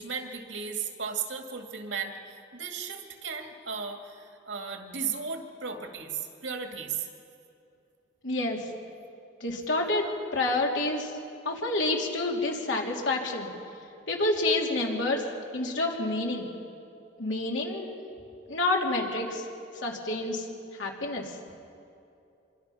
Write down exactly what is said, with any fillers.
replace personal fulfillment, this shift can uh, uh, distort properties, priorities. Yes, distorted priorities often leads to dissatisfaction. People chase numbers instead of meaning. Meaning, not metrics, sustains happiness.